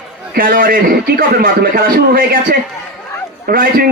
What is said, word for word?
খেলোয়াড়ের কিক অফের মাধ্যমে খেলা শুরু হয়ে গেছে। রাইট